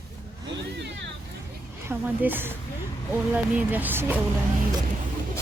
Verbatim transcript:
আমাদের ওলা নিয়ে যাচ্ছি, ওলা নিয়ে যাবে।